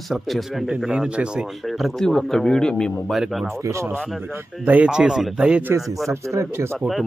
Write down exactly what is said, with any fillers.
Select చేసుకుంటే నేను చేసే ప్రతి ఒక్క వీడియో మీ మొబైల్కి నోటిఫికేషన్ వస్తుంది. దయచేసి దయచేసి సబ్స్క్రైబ్ చేసుకోవటం